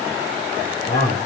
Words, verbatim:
Wow.